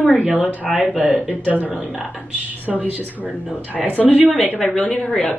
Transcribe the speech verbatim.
I wear a yellow tie, but it doesn't really match. So he's just wearing no tie. I still need to do my makeup. I really need to hurry up